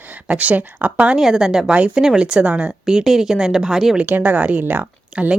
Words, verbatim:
പക്ഷേ അപ്പാനി അത് തൻ്റെ വൈഫിനെ വിളിച്ചതാണ്, വീട്ടിലിരിക്കുന്ന എൻ്റെ ഭാര്യയെ വിളിക്കേണ്ട കാര്യമില്ല, അല്ലെങ്കിൽ